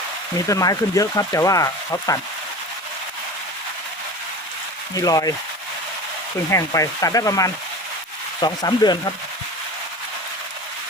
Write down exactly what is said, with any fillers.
มีต้นไม้ขึ้นเยอะครับแต่ว่าเขาตัดมีรอยเพิ่งแห้งไปตัดได้ประมาณสองสามเดือนครับ